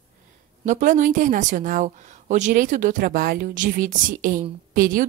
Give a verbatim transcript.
No plano internacional, o direito do trabalho divide-se em período